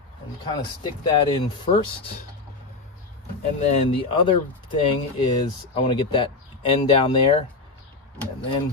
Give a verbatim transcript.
And kind of stick that in first. And then the other thing is I want to get that end down there. And then